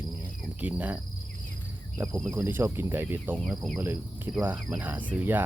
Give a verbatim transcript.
ผมกินนะแล้วผมเป็นคนที่ชอบกินไก่เบตงแล้วผมก็เลยคิดว่ามันหาซื้อยาก